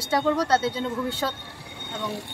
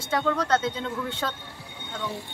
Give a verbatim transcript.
চেষ্টা করব তাদের জন্য ভবিষ্যৎ এবং